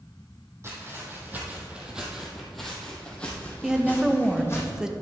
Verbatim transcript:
He had never worn the